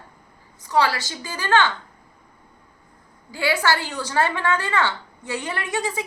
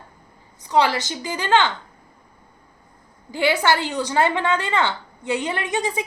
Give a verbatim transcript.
scholarship दे देना, ढेर सारी योजनाएं बना देना, यही है लड़कियों के